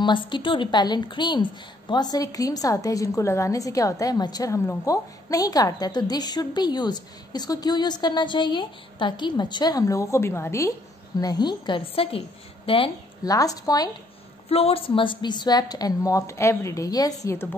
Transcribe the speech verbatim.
Mosquito repellent creams, बहुत सारे creams आते हैं जिनको लगाने से क्या होता है, मच्छर हम लोगों को नहीं काटता है। तो दिस शुड बी यूज्ड, इसको क्यों यूज करना चाहिए, ताकि मच्छर हम लोगों को बीमारी नहीं कर सके। Then last point, floors must be swept and mopped every day. Yes, ये तो